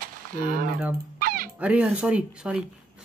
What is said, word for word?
मेरा अरे यार सॉरी सॉरी